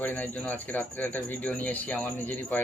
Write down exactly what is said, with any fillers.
বাড়ি নেওয়ার জন্য আজকে রাত্রে একটা ভিডিও নিয়ে এসেছি আমার নিজেরই